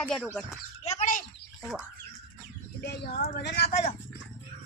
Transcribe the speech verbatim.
બે ટોકર બે પડે વાહ બે જો બધા નાખો દો